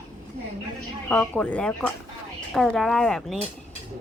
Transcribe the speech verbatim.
พอกดแล้วก็ก็จะได้แบบนี้